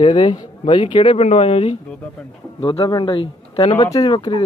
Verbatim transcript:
ਇਹਦੇ ਬਾਈ ਜੀ ਕਿਹੜੇ ਪਿੰਡੋਂ ਆਏ ਹੋ ਜੀ? ਦੋਦਾ ਪਿੰਡ। ਦੋਦਾ ਪਿੰਡ ਆ ਜੀ। ਤਿੰਨ ਬੱਚੇ ਸੀ ਬੱਕਰੀ ਦੇ?